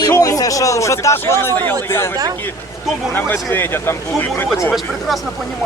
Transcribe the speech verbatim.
надіємося, що, що так воно і буде. В тому році, в тому році ви ж прекрасно розумієте.